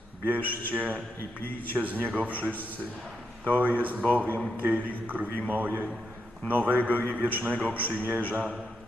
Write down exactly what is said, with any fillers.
Bierzcie i pijcie z niego wszyscy, to jest bowiem kielich krwi mojej, nowego i wiecznego przymierza,